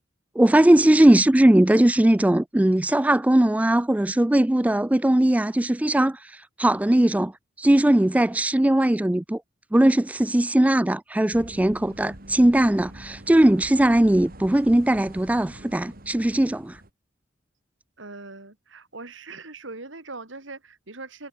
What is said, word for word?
我发现其实你是不是你的就是那种嗯消化功能啊，或者是胃部的胃动力啊，就是非常好的那一种。所以说你在吃另外一种，你不无论是刺激辛辣的，还是说甜口的、清淡的，就是你吃下来你不会给你带来多大的负担，是不是这种啊？嗯，我是属于那种就是比如说吃